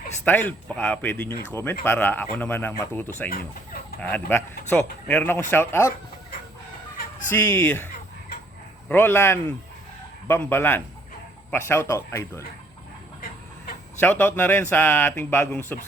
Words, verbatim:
style, baka pwede nyo i-comment para ako naman ang matuto sa inyo. Ah, di ba? So, meron akong shout out. Si Roland Bambalan. Pa-shoutout, idol. Shoutout na rin sa ating bagong subscriber.